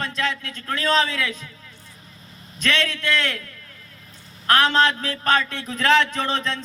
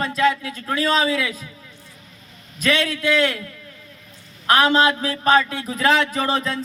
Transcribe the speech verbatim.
પંચાયતની ચૂંટણીઓ આવી રહી છે, જે રીતે આમ આદમી પાર્ટી ગુજરાત જોડો જન